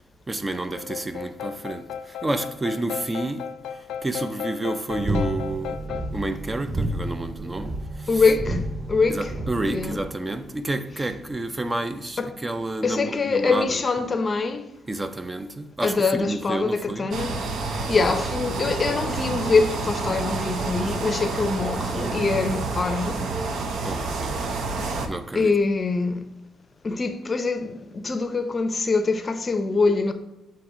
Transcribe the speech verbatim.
Mas também não deve ter sido muito para a frente. Eu acho que depois, no fim, quem sobreviveu foi o, o main character, que agora não me lembro do nome. O Rick. O Rick, Exa- o Rick yeah. Exatamente. E quem é, que é que foi mais aquela... Eu sei nam- que namorada. A Michonne também. Exatamente. Acho a da, da espada, da katana. Yeah, eu, eu não vi o ver, porque lá está, eu não vi o mas sei que ele morre e é muito parvo. Não acredito. E, tipo, depois de tudo o que aconteceu, ter ficado sem o olho, não,